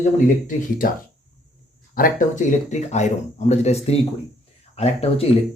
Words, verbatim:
যেমন electric heater, আর একটা হচ্ছে ইলেকট্রিক আয়রন আমরা যেটা ইস্ত্রি করি, আর একটা হচ্ছে ইলেকট্রিক